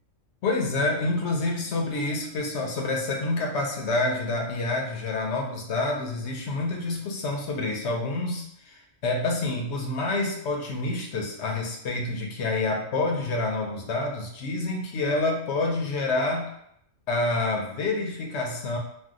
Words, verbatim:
Pois é, inclusive sobre isso, pessoal, sobre essa incapacidade da I A de gerar novos dados, existe muita discussão sobre isso. Alguns, é, assim, os mais otimistas a respeito de que a I A pode gerar novos dados dizem que ela pode gerar a verificação